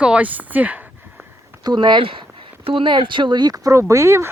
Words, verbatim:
казці. Тунель. Тунель чоловік пробив.